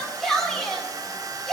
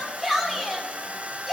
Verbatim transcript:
(no speech)